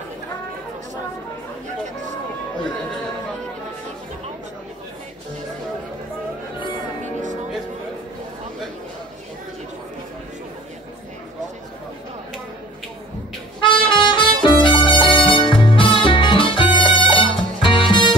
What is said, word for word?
(no speech)